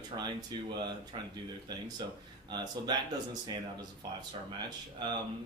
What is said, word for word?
trying to uh, trying to do their thing. So uh, so that doesn't stand out as a five-star match. Um,